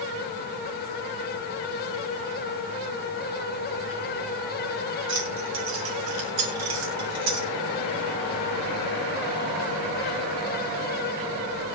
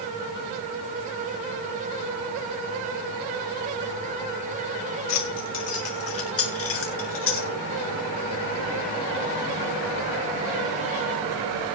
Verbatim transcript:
(no speech)